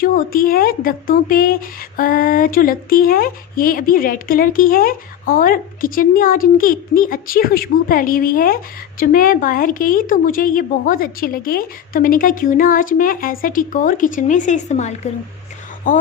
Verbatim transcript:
जो होती है तख्तों पे जो लगती है, ये अभी रेड कलर की है और किचन में आज इनकी इतनी अच्छी खुशबू फैली हुई है। जो मैं बाहर गई तो मुझे ये बहुत अच्छे लगे, तो मैंने कहा क्यों ना आज मैं ऐसा डेकोर किचन में से इस्तेमाल करूं।